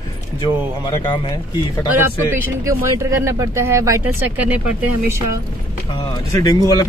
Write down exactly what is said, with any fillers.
जो हमारा काम है कि फटाफट से, और आपको पेशेंट को मॉनिटर करना पड़ता है, वाइटल्स चेक करने पड़ते हैं हमेशा। हाँ, जैसे डेंगू वाला